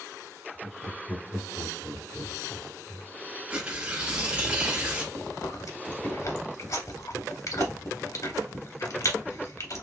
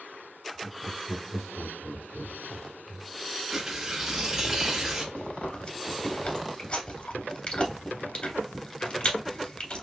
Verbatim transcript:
(no speech)